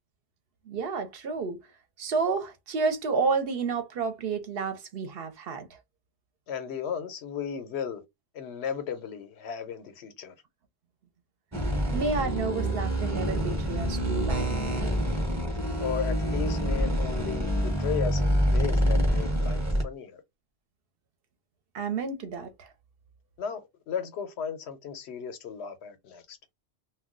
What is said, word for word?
Yeah, true. So, cheers to all the inappropriate laughs we have had. And the ones we will inevitably have in the future. May our nervous laughter never betray us too bad. Or at least may it only betray us in ways that make life funnier. Amen to that. Now, let's go find something serious to laugh at next.